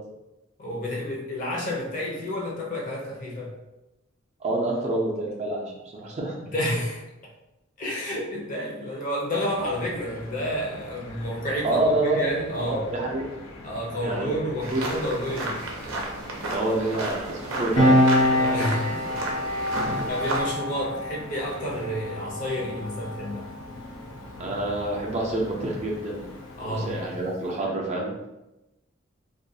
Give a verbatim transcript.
والعشاء بتتقل فيه ولا بتاكل اكلات خفيفه؟ اه ده اكتر وجبه بتقل فيها العشاء بصراحه. بتتقل ده غلط على فكره، ده موقعي اه ده قانونيا غلط، اه اه. دي حقيقه. اه دي قانون حقيقه. ومفروض قانوني. هو ده اللي اظبطه كده يعني. طب المشروبات تحب ايه اكتر؟ عصاير ايه مثلا بتحبها؟ أه بحب عصير البطيخ جدا، وساقع اه. كده في الحر فاهم.